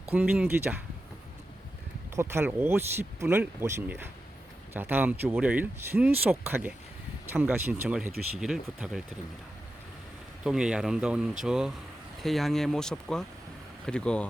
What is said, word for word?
국민기자 토탈 오십 분을 모십니다. 자, 다음 주 월요일 신속하게 참가 신청을 해주시기를 부탁을 드립니다. 동해의 아름다운 저 태양의 모습과 그리고